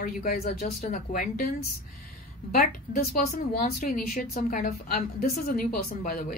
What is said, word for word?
or you guys are just an acquaintance, but this person wants to initiate some kind of um, this is a new person, by the way.